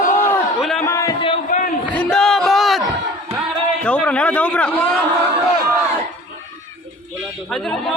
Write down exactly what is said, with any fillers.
उलमाए देवबंद जिंदाबाद। जाओ ब्रा, नेड़ा जाओ ब्रा।